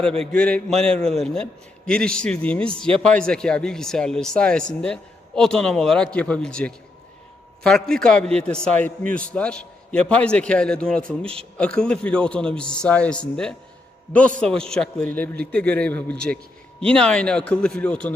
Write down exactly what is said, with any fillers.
ve görev manevralarını geliştirdiğimiz yapay zeka bilgisayarları sayesinde otonom olarak yapabilecek. Farklı kabiliyete sahip MUSE'lar yapay zeka ile donatılmış akıllı filo otonomisi sayesinde dost savaş uçakları ile birlikte görev yapabilecek. Yine aynı akıllı filo otonomisi